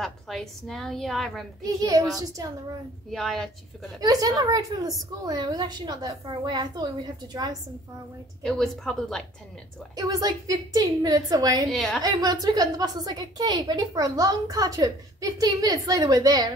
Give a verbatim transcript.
that place now. Yeah, I remember. Yeah, yeah, it was just down the road. Yeah, I actually forgot about it. It was down the road from the school, and it was actually not that far away. I thought we would have to drive some far away to get It was there. Probably like ten minutes away. It was like fifteen minutes away. Yeah. And once we got on the bus, I was like, okay, ready for a long car trip. fifteen minutes later, we're there.